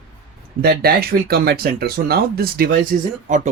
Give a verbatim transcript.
that dash will come at center. So now this device is in auto